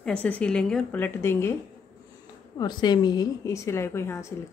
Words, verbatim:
ऐसे सिलेंगे और पलट देंगे और सेम यही इस सिलाई को यहाँ सिल